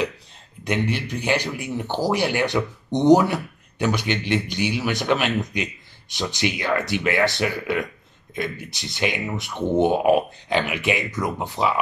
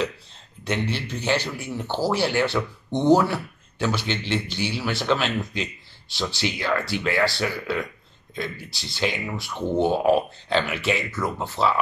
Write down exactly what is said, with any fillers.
den lille Picasso-lignende krog, jeg lavede, så urene, den er måske lidt lille, men så kan man måske sortere diverse øh, øh, titanumskruer og amalgamplummer fra,